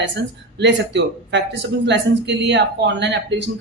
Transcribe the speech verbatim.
Licence ले सकते हो। फैक्ट्री स्टॉकिंग लाइसेंस के लिए आपको ऑनलाइन एप्लीकेशन